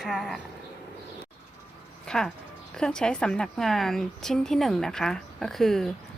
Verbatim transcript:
ค่ะค่ะเครื่องใช้สำนักงานชิ้นที่หนึ่งนะคะก็คือ